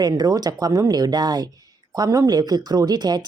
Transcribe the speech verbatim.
เรียนรู้จากความล้มเหลวได้ความล้มเหลวคือครูที่แท้